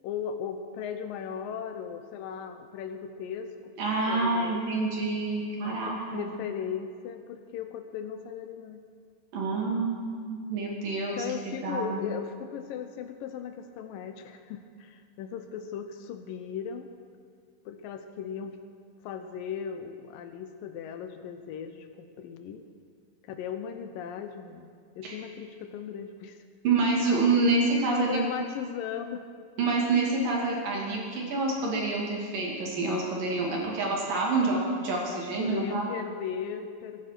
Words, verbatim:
Ou o prédio maior, ou sei lá, um prédio grotesco, Ah, provavelmente. entendi. Mas por Caraca. preferência, porque o corpo dele não sairia de lá. Ah, meu Deus, Então eu que fico, eu bizarro. fico pensando, sempre pensando na questão ética dessas pessoas que subiram porque elas queriam fazer a lista delas de desejos, de cumprir. Cadê a humanidade, né? Eu tenho uma crítica tão grande por isso. Mas o- nesse caso ali, Problematizando. mas nesse caso ali, o que que elas poderiam ter feito? Assim, elas poderiam, é porque elas estavam de, ó- de oxigênio, não Poderiam estavam? perder, per-